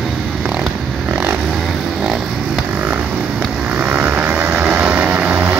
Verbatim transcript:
(no speech)